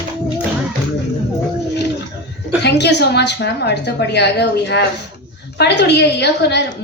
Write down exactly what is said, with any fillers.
Thank you so much, ma'am. அடுத்தபடியாக we have படத்துடைய இயக்குனர்